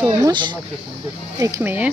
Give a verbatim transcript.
olmuş ekmeği.